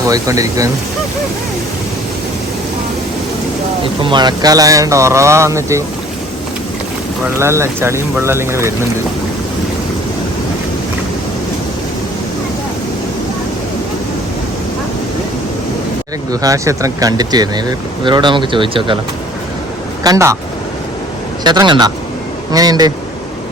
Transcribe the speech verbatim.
പോയിക്കൊണ്ടിരിക്കുകയാണ്. ഇപ്പം മഴക്കാലമായതുകൊണ്ട് ഉറവ വന്നിട്ട് വെള്ളമല്ല, ചളിയും വെള്ളമെല്ലാം ഇങ്ങനെ വരുന്നുണ്ട്. ഗുഹാക്ഷേത്രം കണ്ടിട്ട് വരുന്നത് ഇവരോട് നമുക്ക് ചോദിച്ചു നോക്കാലോ. കണ്ടാ ക്ഷേത്രം? കണ്ടാ എങ്ങനെയുണ്ട്?